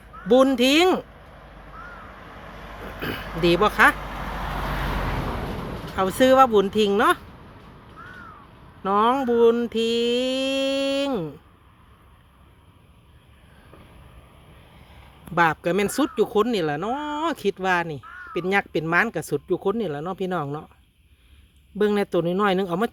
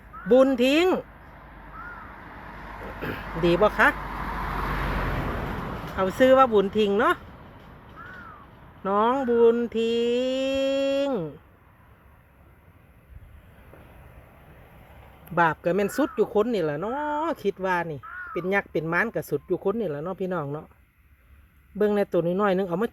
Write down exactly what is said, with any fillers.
บุญทิ้งดีบ่คะเอาซื้อว่าบุญทิ้งเนาะน้องบุญทิ้งบาปก็แม่นสุดอยู่คนนี่แหละเนาะคิดว่านี่เป็นยักษ์เป็นม้านกับสุดอยู่คนนี่แหละเนาะพี่น้องเนาะเบิ่งในตัวน้อยๆนึงเอามา